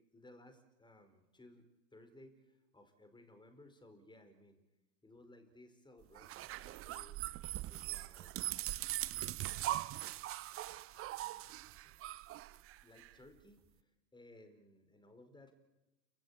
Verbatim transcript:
the last um two Thursday of every November. So yeah, I mean, it was like this celebration that they did like like turkey and and all of that.